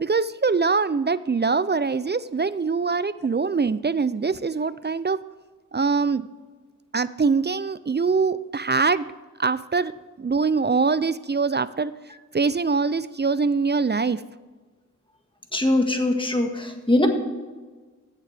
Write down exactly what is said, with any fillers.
because you learn that love arises when you are at low maintenance. This is what kind of um uh, thinking you had after doing all these chaos, after facing all these chaos in your life. True, true, true. You know,